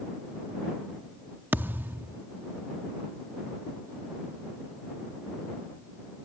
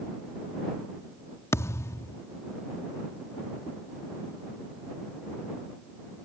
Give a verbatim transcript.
(no speech)